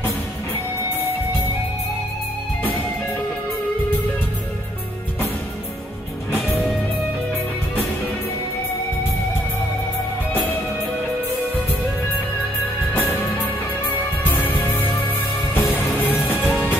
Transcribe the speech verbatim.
(no speech)